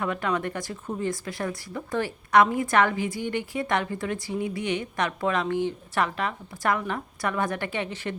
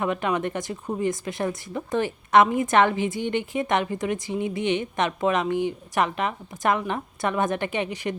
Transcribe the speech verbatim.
খাবারটা আমাদের কাছে খুবই স্পেশাল ছিল। তো আমি চাল ভিজিয়ে রেখে তার ভিতরে চিনি দিয়ে তারপর আমি চালটা চাল না চাল ভাজাটাকে আগে সেদ্ধ